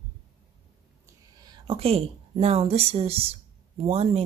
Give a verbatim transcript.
Okay, now this is one minute.